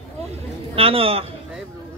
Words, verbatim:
Ano?